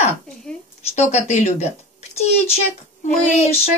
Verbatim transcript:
Угу. Что коты любят? Птичек, мышек.